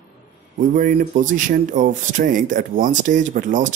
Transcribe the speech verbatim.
We were in a position of strength at one stage but lost